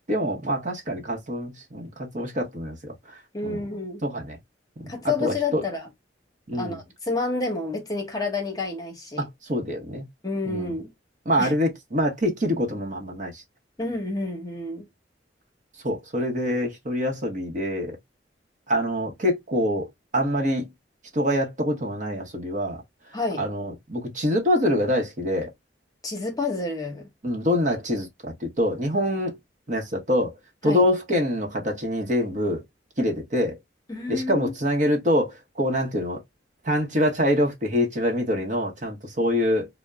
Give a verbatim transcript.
でも、まあ確かにカツオ、カツオ美味しかったんですよ。ううん。ん。とかね。うんあとは鰹節だった人、ら、あの、うん。つまんでも別に体に害ないあ、し。そうだよね。ううん。ん。まああれで、まあ手切ることもまああんまないし。うんうんうん。そう。それで一人遊びで、あの、結構、あんまり人がやったことがない遊びは、はい。あの、僕、地図パズルが大好きで、地図パズル。うん、どんな地図かっていうと、日本のやつだと、都はい。道府県の形に全部切れてて、うで、しかもん。つなげると、こう、なんていうの、山地は茶色くて平地は緑の、ちゃんとそういう